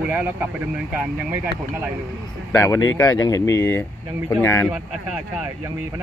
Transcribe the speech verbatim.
แล้วแล้วกลับไปดำเนินการยังไม่ได้ผลอะไรเลยแต่วันนี้ก็ยังเห็นมีคนงานใช่ใช่ยังมี